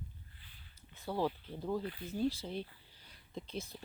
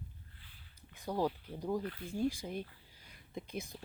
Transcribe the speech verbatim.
солодкий, другий пізніше і такий